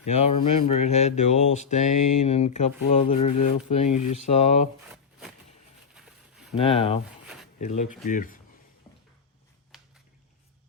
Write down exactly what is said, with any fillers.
Y'all remember it had the oil stain and a couple other little things you saw. Now, it looks beautiful.